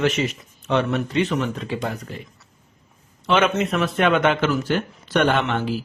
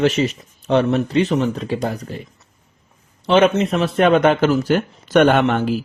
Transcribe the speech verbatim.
वशिष्ठ और मंत्री सुमंत्र के पास गए और अपनी समस्या बताकर उनसे सलाह मांगी।